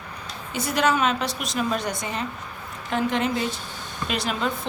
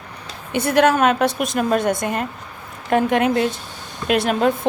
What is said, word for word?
इसी तरह हमारे पास कुछ नंबर्स ऐसे हैं, टर्न करें पेज पेज नंबर फोर